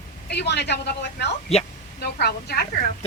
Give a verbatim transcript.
You want a double double with milk? Yeah. No problem, Jack. Or